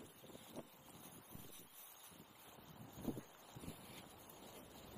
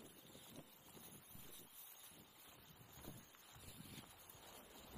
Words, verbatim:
(no speech)